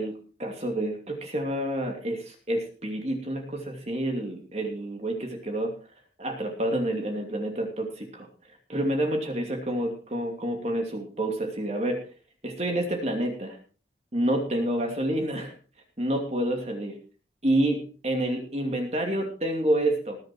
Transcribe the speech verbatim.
El caso de, creo que se llama es, Spirit, una cosa así, el, el güey que se quedó atrapado en el, en el planeta tóxico. Pero me da mucha risa cómo, cómo, cómo pone su post así de, a ver, estoy en este planeta, no tengo gasolina, no puedo salir. Y en el inventario tengo esto.